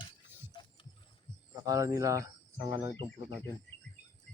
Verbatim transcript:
Akala nila sanga lang itong plot natin.